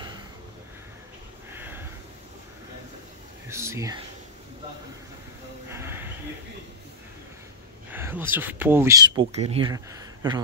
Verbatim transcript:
You see lots of Polish spoken here.